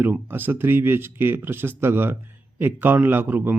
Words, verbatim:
room असं three B H के प्रशस्त घर एक्कावन्न लाख रुपये